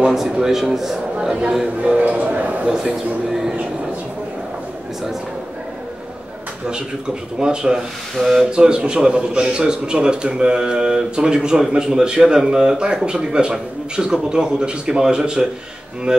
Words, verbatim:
One situations, I believe uh, those things will be decisive. Ja szybciutko przetłumaczę. Co jest kluczowe, padło pytanie, co jest kluczowe w tym, co będzie kluczowe w meczu numer siedem? Tak jak w poprzednich meczach. Wszystko po trochu, te wszystkie małe rzeczy.